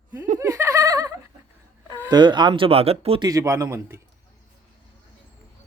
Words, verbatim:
तर आमच्या भागात पोथीची पानं म्हणते.